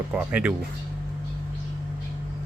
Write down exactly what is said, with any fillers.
ประกอบให้ดู